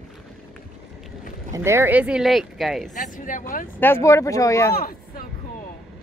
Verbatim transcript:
And there is a lake, guys. That's who that was? That's Border Patrol, yeah. Oh, so cool.